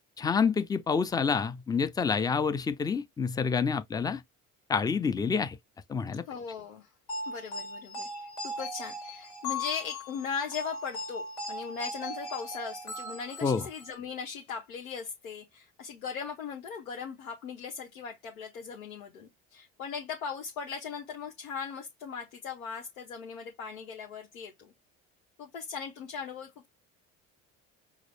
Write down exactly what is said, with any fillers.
छानपैकी पाऊस आला, म्हणजे चला यावर्षी तरी निसर्गाने आपल्याला टाळी दिलेली आहे, असं म्हणायला हो. पाहिजे. बरोबर, बरोबर. खूपच छान. म्हणजे एक उन्हाळा जेव्हा पडतो आणि उन्हाळ्याच्या नंतर पावसाळा असतो. म्हणजे उन्हाने हो. कशी सगळी जमीन अशी तापलेली असते. अशी गरम आपण म्हणतो ना, गरम भाप निघल्यासारखी वाटते आपल्याला त्या जमिनीमधून. पण एकदा पाऊस पडल्याच्या नंतर मग छान मस्त मातीचा वास त्या जमिनीमध्ये पाणी गेल्यावरती येतो. खूपच छान आणि तुमचे अनुभव खूप